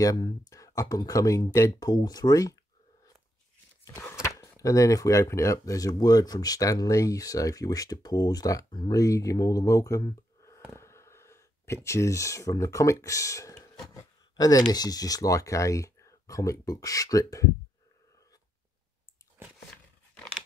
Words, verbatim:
um, up-and-coming Deadpool three. And then if we open it up, there's a word from Stan Lee, so if you wish to pause that and read, you're more than welcome. Pictures from the comics. And then this is just like a comic book strip.